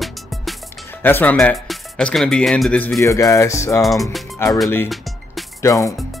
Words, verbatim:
that's where I'm at. That's gonna be the end of this video, guys. Um, I really don't